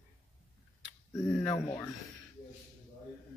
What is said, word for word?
No more.